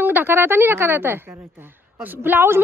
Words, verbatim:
ढका रहता नहीं ढका रहता है ब्लाउज